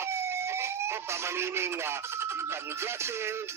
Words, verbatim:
Pamanining uh, sunglasses,